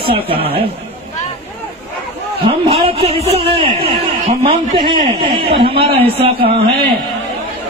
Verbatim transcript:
हिस्सा कहाँ है? हम भारत का हिस्सा है, हम मानते हैं, पर हमारा हिस्सा कहाँ है?